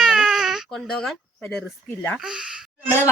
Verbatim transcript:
കൊണ്ടുപോകാൻ വലിയ റിസ്ക് ഇല്ല. നമ്മൾ